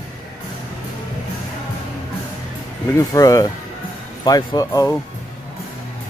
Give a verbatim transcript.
Looking for a five foot oh